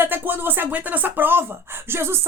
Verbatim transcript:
até quando você aguenta nessa prova. Jesus